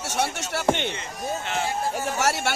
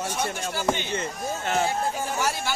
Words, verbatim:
সন্তুষ্ট আপনি?